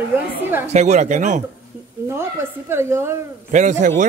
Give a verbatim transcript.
Yo sí, ¿Segura que no? No, pues sí, pero yo... Pero sí segura.